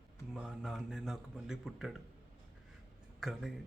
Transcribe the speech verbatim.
మా నాన్నే నాకు మళ్ళీ పుట్టాడు, కానీ